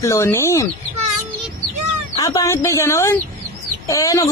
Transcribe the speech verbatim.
tatlo ni. Pangit yun. Ah, pangit ba ganun? Eh, ano